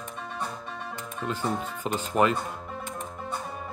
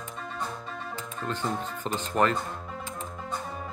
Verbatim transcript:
Listen for the swipe.